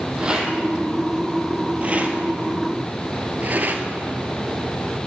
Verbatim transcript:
(no speech)